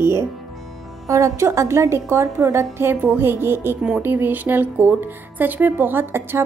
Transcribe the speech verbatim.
लिए। और अब जो अगला डेकोर प्रोडक्ट है वो है ये एक मोटिवेशनल कोट। सच में बहुत अच्छा